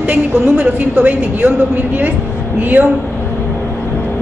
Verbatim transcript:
técnico número ciento veinte guión dos mil diez guión